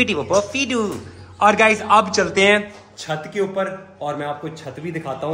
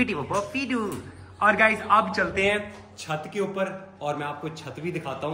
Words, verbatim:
और गाइस अब चलते हैं छत के ऊपर और मैं आपको छत भी दिखाता हूँ।